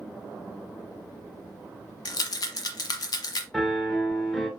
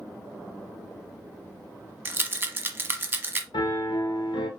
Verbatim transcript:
(no speech)